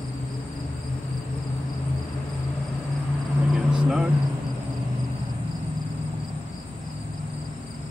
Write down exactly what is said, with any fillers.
Making it snow.